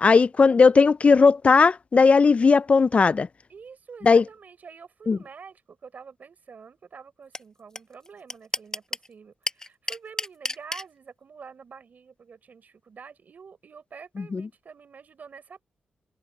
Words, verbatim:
Aí quando eu tenho que rotar, daí alivia a pontada. Isso, exatamente. Daí... Aí eu fui no médico, que eu tava pensando, que eu tava com, assim, com algum problema, né? Falei, não é possível. Fui ver, menina, gases acumulados na barriga, porque eu tinha dificuldade. E o, e o Peppermint uhum. também me ajudou nessa